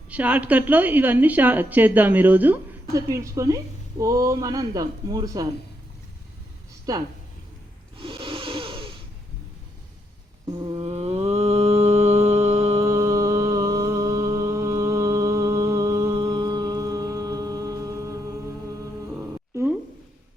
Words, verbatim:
Short కట్లో ఇవన్నీ షా చేద్దాం ఈరోజు. పీల్చుకొని ఓం అని అందాం మూడు సార్లు. స్టార్ట్.